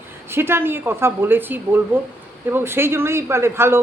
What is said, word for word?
সেটা নিয়ে কথা বলেছি, বলবো, এবং সেই জন্যই মানে ভালো